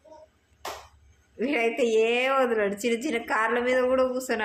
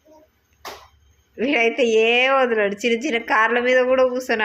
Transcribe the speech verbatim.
వీడైతే ఏ వదలడు, చిన్న చిన్న కార్ల మీద కూడా కూర్చొని